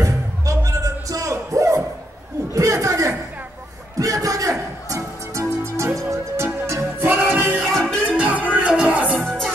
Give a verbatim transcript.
Up into the top. Woo. Play it again. Play it again. Follow me on the number of us.